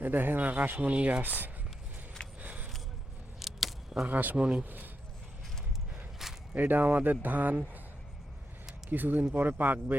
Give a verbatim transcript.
দেখেন আকাশমণি গাছ, আকাশমণি। এটা আমাদের ধান কিছুদিন পরে পাকবে।